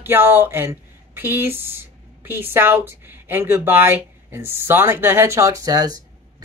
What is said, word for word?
y'all, and peace, peace out, and goodbye. And Sonic the Hedgehog says,